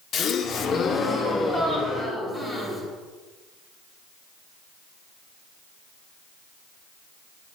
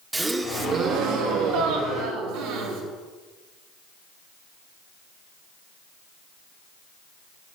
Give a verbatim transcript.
(no speech)